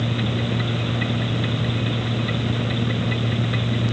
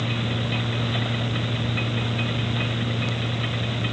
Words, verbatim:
(no speech)